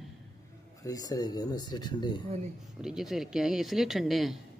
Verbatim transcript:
Fridge से लेके ना इसलिए ठंडे हैं। फ्रिज से लेके आएंगे इसलिए ठंडे हैं।